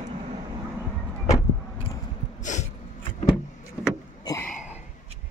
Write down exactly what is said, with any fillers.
(no speech)